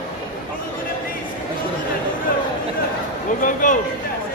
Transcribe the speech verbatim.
Go, go, go.